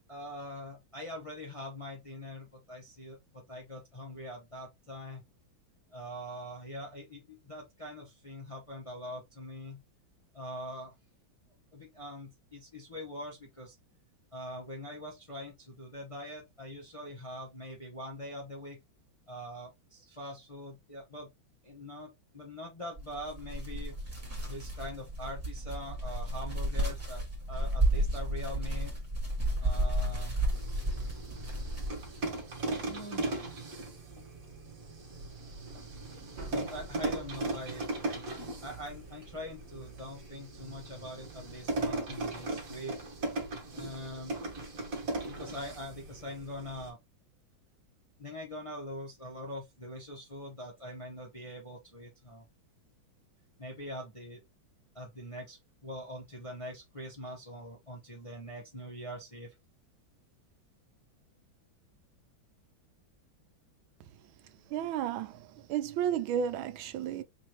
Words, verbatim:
Uh, I already had my dinner, but I still, but I got hungry at that time. Uh, yeah, it, it, that kind of thing happened a lot to me. Uh, be- and it's, it's way worse because uh, when I was trying to do the diet, I usually have maybe one day of the week uh, fast food, yeah, but not but not that bad. Maybe this kind of artisan uh, hamburgers that are at least a real meat. Uh, I, I don't know. I, I I'm, I'm trying to don't think too much about it at least in this week. Um, because I, I because I'm gonna then I'm gonna lose a lot of delicious food that I might not be able to eat. Uh, maybe at the at the next well until the next Christmas or until the next New Year's Eve. Yeah, it's really good actually.